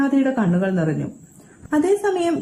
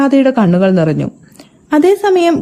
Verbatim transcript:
രാധയുടെ കണ്ണുകൾ നിറഞ്ഞു. അതേസമയം